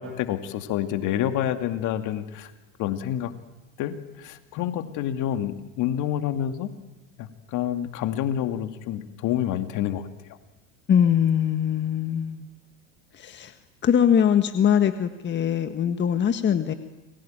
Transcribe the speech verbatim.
데가 없어서 이제 '내려가야 된다.'는 그런 생각들 그런 것들이 좀 운동을 하면서 약간 감정적으로도 좀 도움이 많이 되는 것 같아요. 음. 그러면 주말에 그렇게 운동을 하시는데